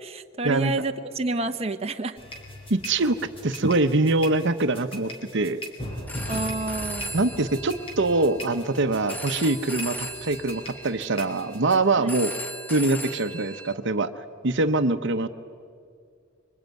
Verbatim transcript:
とりあえず投資に回すみたいな。いちおくってすごい微妙な額だなと思ってて、なんていうんですか、ちょっとあの例えば欲しい車、高い車買ったりしたら、まあまあもう普通になってきちゃうじゃないですか。例えばにせんまんの車